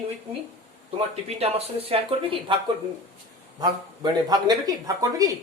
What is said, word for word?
With me, তোমার টিফিনটা আমার সঙ্গে শেয়ার করবে কি, ভাগ ভাগ মানে ভাগ নেবে কি, ভাগ করবে কি?